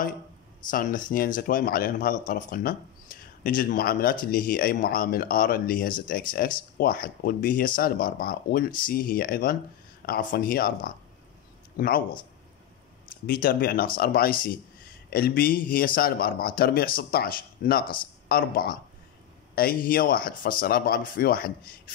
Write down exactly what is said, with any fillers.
صار لنا اثنين زد واي ما علينا بهذا الطرف قلنا. نجد معاملات اللي هي أي معامل ار اللي هي زد اكس اكس واحد، والبي هي سالب أربعة، والسي هي أيضا عفوا هي أربعة. نعوض بي تربيع ناقص أربعة اي سي، البي هي سالب أربعة تربيع ستة عشر ناقص أربعة أي هي واحد، فصل أربعة في واحد